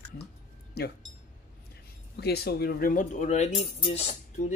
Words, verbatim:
Yeah. Okay, so we removed already this to